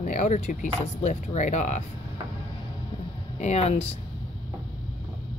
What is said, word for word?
And the outer two pieces lift right off. And